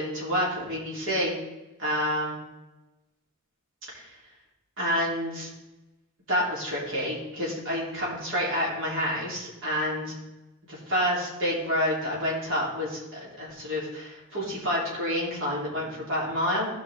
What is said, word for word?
to work at B B C, um, and that was tricky because I come straight out of my house, and the first big road that I went up was a, a sort of forty-five degree incline that went for about a mile.